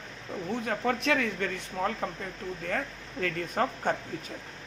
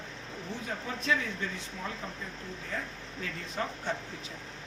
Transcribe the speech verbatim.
whose aperture is very small compared to their radius of curvature.